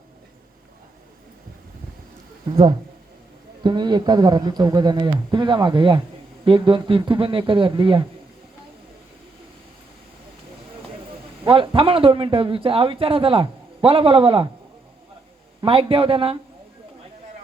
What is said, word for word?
जा तुम्ही एकाच घरातली चौघ जण या, तुम्ही जा मागे या, एक दोन तीन तू पण एकाच घरातली या. बोल थांबा ना दोन मिनिटं, विचार विचारा त्याला, बोला बोला बोला, माईक द्या त्यांना.